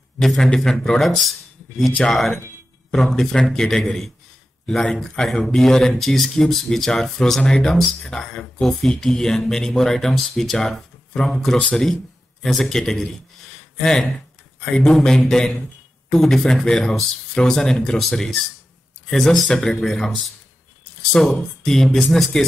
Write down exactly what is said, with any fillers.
different different products which are from different category. Like I have beer and cheese cubes, which are frozen items, and I have coffee, tea, and many more items which are from grocery as a category. And I do maintain two different warehouses, frozen and groceries, as a separate warehouse. So the business case